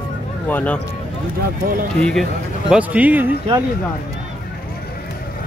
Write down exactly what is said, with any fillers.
वाना ठीक है, बस ठीक है जी। चालीस हज़ार